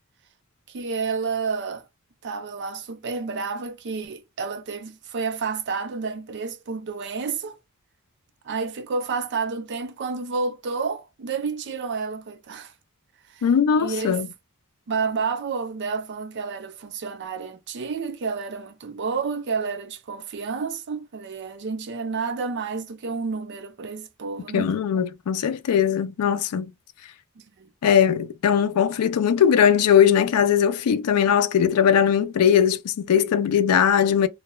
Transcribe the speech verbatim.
que ela tava lá super brava que ela teve, foi afastada da empresa por doença, aí ficou afastada um tempo, quando voltou, demitiram ela, coitada. E Nossa, eles babavam o ovo dela, falando que ela era funcionária antiga, que ela era muito boa, que ela era de confiança. Falei, "É, a gente é nada mais do que um número para esse povo, que é um né?" número, com certeza. Nossa, é, é um conflito muito grande hoje, né? Que às vezes eu fico também, nossa, queria trabalhar numa empresa, tipo assim, ter estabilidade, mas